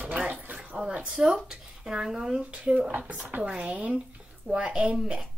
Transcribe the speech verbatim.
let all that soaked, and I'm going to explain what a mix